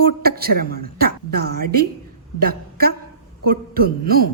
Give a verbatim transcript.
കൂട്ടക്ഷരമാണ്. ഠ. ദാടി ഡക്ക കൊട്ടുന്നു.